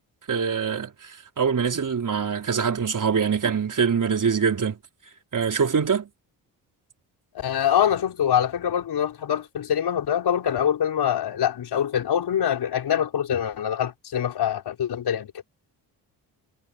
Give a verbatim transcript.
آه، اول ما نزل مع كذا حد من صحابي، يعني كان فيلم لذيذ جدا. آه، شفته انت؟ اه آه، انا شفته على فكره برضه. انا رحت حضرته في السينما، وده يعتبر كان اول فيلم. لا مش اول فيلم، اول فيلم أج- اجنبي ادخله سينما. انا دخلت السينما في في افلام تانية قبل كده.